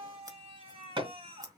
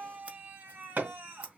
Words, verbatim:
(no speech)